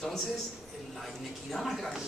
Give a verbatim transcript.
Entonces, la inequidad más grande